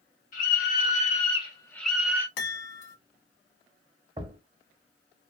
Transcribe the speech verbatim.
(no speech)